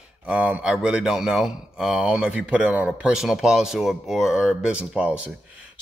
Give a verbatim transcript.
Um, I really don't know. Uh, I don't know if you put it on a personal policy or, or, or a business policy.